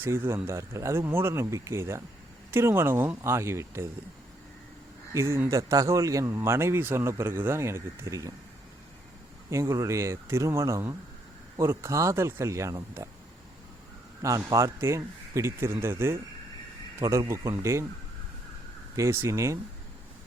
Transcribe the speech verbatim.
செய்து வந்தார்கள். அது மூட நம்பிக்கை தான். திருமணமும் ஆகிவிட்டது. இது இந்த தகவல் என் மனைவி சொன்ன பிறகு தான் எனக்கு தெரியும். எங்களுடைய திருமணம் ஒரு காதல் கல்யாணம் தான். நான் பார்த்தேன், பிடித்திருந்தது, தொடர்பு கொண்டேன், பேசினேன்,